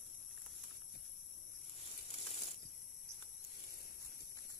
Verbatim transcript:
(no speech)